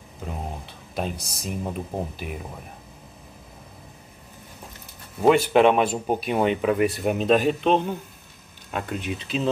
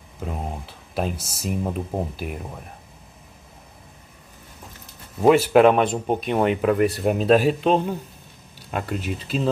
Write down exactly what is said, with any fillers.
Pronto, tá em cima do ponteiro, olha. Vou esperar mais um pouquinho aí para ver se vai me dar retorno. Acredito que não.